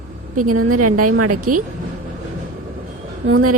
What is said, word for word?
അപ്പം ഇങ്ങനെ ഒന്ന് രണ്ടായി മടക്കി മൂന്നര